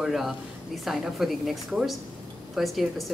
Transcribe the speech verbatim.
for uh, the sign up for the next course, first year